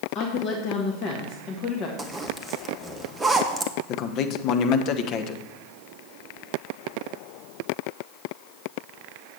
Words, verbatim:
I could let down the fence and put it up. The complete monument dedicated.